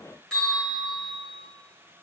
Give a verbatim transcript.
(no speech)